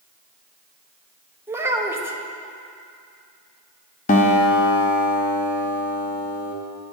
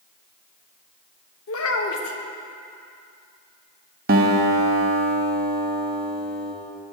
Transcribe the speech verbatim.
Mouse.